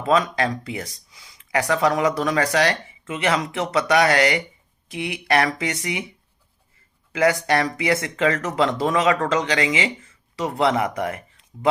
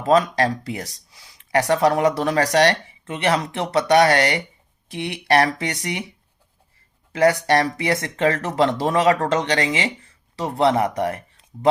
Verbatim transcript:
Upon M P S. ऐसा formula दोनों में ऐसा है क्योंकि हमको पता है कि M P C plus M P S equal to one, दोनों का टोटल करेंगे तो वन आता है।